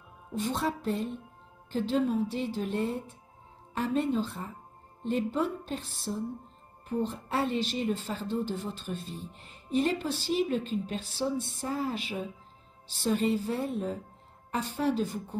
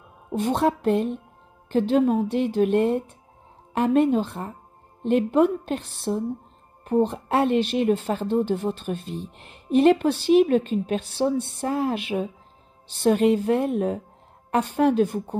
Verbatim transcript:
vous rappelle que demander de l'aide amènera les bonnes personnes pour alléger le fardeau de votre vie. Il est possible qu'une personne sage se révèle afin de vous